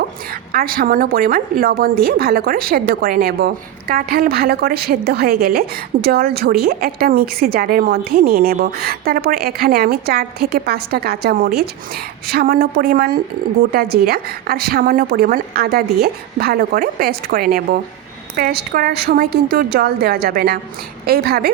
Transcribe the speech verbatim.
আর সামান্য পরিমাণ লবণ দিয়ে ভালো করে সেদ্ধ করে নেব। কাঁঠাল ভালো করে সেদ্ধ হয়ে গেলে জল ঝরিয়ে একটা মিক্সি জারের মধ্যে নিয়ে নেব। তারপর এখানে আমি চার থেকে পাঁচটা কাঁচা মরিচ, সামান্য পরিমাণ গোটা জিরা আর সামান্য পরিমাণ আদা দিয়ে ভালো করে পেস্ট করে নেব। পেস্ট করার সময় কিন্তু জল দেওয়া যাবে না, এইভাবে